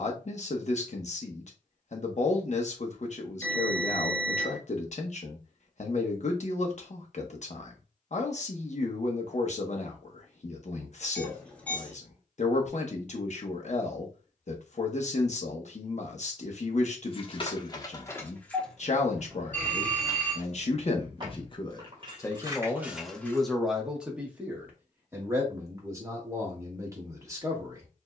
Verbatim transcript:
oddness of this conceit, and the boldness with which it was carried out, attracted attention, and made a good deal of talk at the time. "I'll see you in the course of an hour," he at length said, rising. There were plenty to assure L that for this insult he must, if he wished to be considered a gentleman, challenge Brierly, and shoot him if he could. Take him all in all, he was a rival to be feared, and Redmond was not long in making the discovery.